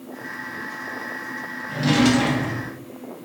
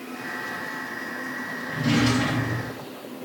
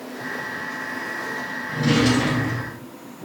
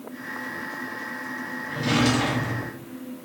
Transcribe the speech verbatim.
(no speech)